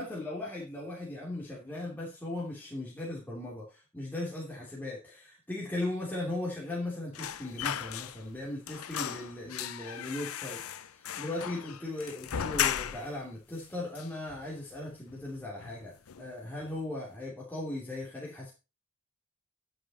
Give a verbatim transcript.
مثلا لو واحد لو واحد يا عم شغال بس هو مش مش دارس برمجه، مش دارس قصدي حاسبات، تيجي تكلمه مثلا هو شغال مثلا تيستنج مثلا مثلا بيعمل تيستنج للويب سايت. دلوقتي جيت قلت له ايه؟ قلت له تعالى يا عم التستر انا عايز اسالك في الداتابيز على حاجه، هل هو هيبقى قوي زي خريج حاسبات